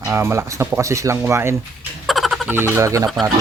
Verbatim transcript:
Uh, malakas na po kasi silang kumain. Ilagay na po natin